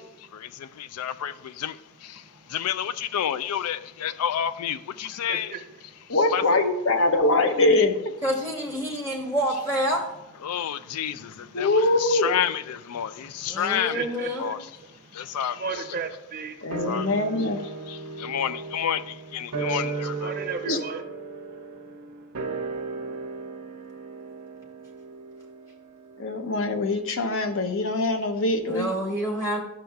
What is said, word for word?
Grace and peace. Y'all pray for me. Jam- Jamila, what you doing? You over there? Oh, off mute. What you said? What why you sounding like that? Because he, he in warfare. Oh, Jesus. The devil is trying me this morning. He's trying mm-hmm. me this morning. That's all. Good morning, Pastor D. That's all. Good morning. Good morning, Kenny. Good morning, everybody. Good morning, everyone. Good morning. Well, he's trying, but he don't have no victory. No, he don't have